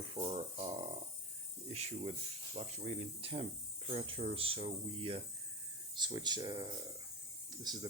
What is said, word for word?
for uh, an issue with fluctuating temperature, so we uh, switch. Uh, this is the